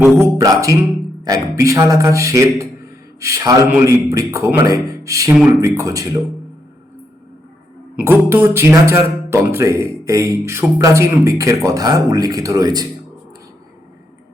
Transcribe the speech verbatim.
বহু প্রাচীন এক বিশালাকার শ্বেত শালমলি বৃক্ষ মানে শিমুল বৃক্ষ ছিল। গুপ্ত চীনাচার তন্ত্রে এই সুপ্রাচীন বৃক্ষের কথা উল্লিখিত রয়েছে।